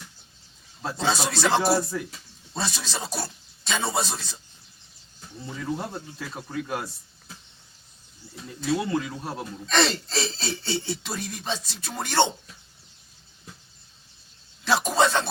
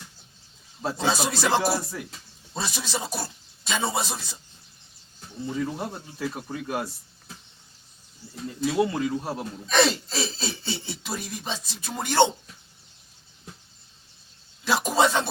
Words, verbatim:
urasubiza bakuru urasubiza bakuru cyane ubasubiza umuriro uhaba duteka kuri gaze niwo muriro uhaba mu rugo eh eh eh itori bibatsi by'umuriro ndakubaza